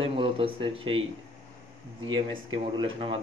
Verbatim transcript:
মূলত হচ্ছে সেই জিএমএসকে মডুলেশনের মাধ্যমে